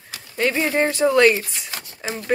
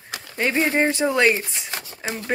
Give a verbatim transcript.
Maybe they're so late. I'm